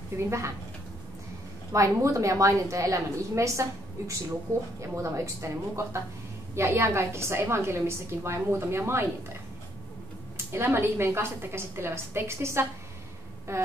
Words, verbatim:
hyvin vähän. Vain muutamia mainintoja elämän ihmeissä, yksi luku ja muutama yksittäinen muu kohta, ja iankaikkisissa evankeliumissakin vain muutamia mainintoja. Elämän ihmeen kasvetta käsittelevässä tekstissä